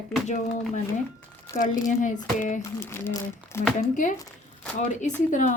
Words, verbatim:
जो मैंने कर लिए हैं इसके मटन के। और इसी तरह